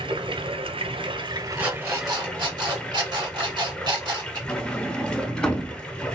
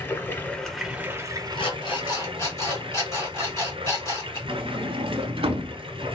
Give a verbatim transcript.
(no speech)